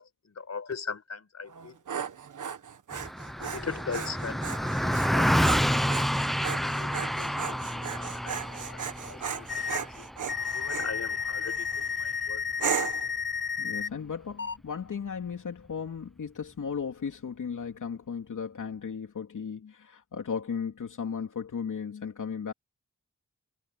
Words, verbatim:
in the office. Sometimes I feel irritated by the smell. I feel uneasy. Even I am already doing my work. Yes, and but o- one thing I miss at home is the small office routine. Like I'm going to the pantry for tea, uh, talking to someone for two minutes, and coming back.